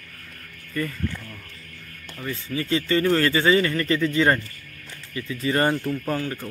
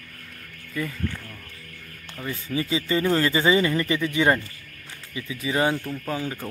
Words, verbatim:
Okey. Oh. Habis. Ni kereta ni bukan kereta saya ni. Ni kereta jiran. Kereta jiran tumpang dekat